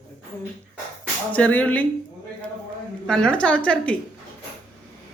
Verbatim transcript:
ചെറിയുള്ളി നല്ലോണം ചവച്ചിറക്കി.